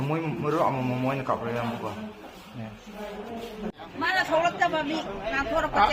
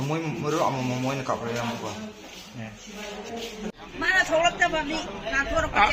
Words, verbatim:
Mui muru ama mui nak kapal yang muka. Mana tholak tak kami, nak tholak.